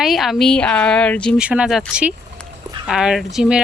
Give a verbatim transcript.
আমি আর জিম শোনা যাচ্ছি আর জিমের